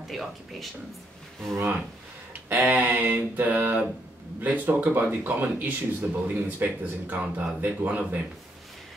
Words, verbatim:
the occupations. Right. And uh, let's talk about the common issues the building inspectors encounter. That's one of them.